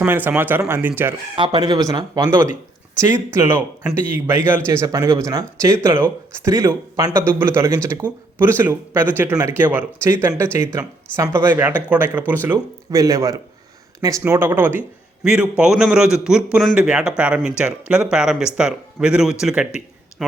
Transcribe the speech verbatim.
సమాచారం అందించారు. ఆ పని విభజన వందవది చేతులలో అంటే ఈ బైగాలు చేసే పని విభజన చేతులలో స్త్రీలు పంట దుబ్బులు తొలగించటకు, పురుషులు పెద్ద చెట్లు నరికేవారు. చేతి అంటే చైత్రం, సంప్రదాయ వేటకు కూడా ఇక్కడ పురుషులు వెళ్ళేవారు. నెక్స్ట్ నూట ఒకటవది వీరు పౌర్ణమి రోజు తూర్పు నుండి వేట ప్రారంభించారు లేదా ప్రారంభిస్తారు వెదురు ఉచ్చులు కట్టి.